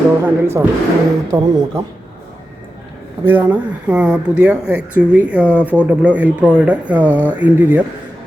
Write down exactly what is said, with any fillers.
Door handles ആണ്, തുറന്ന് നോക്കാം. അപ്പോൾ ഇതാണ് പുതിയ X U V four W L പ്രോയുടെ interior.